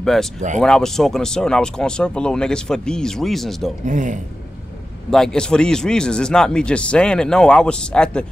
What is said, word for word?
best. Right. But when I was talking to Sir, and I was calling Sir for little niggas for these reasons though. Mm. Like it's for these reasons. It's not me just saying it. No, I was at the